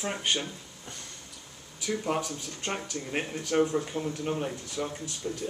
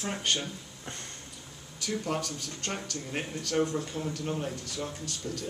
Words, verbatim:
fraction, two parts I'm subtracting in it, and it's over a common denominator, so I can split it